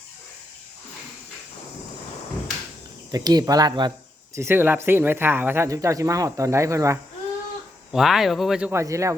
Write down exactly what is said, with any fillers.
ตะกี้ปลาดว่าสิซื้อรับซีนไว้ท่าว่าซั่นชุบเจ้าสิมาฮอดตอนใดเพิ่นว่าว้ายว่าเพิ่นว่าจุกว่าสิแล้ว